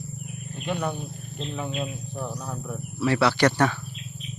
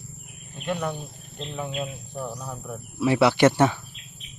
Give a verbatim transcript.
Diyan lang, diyan lang yan sa unahan, Brad. May backyard na.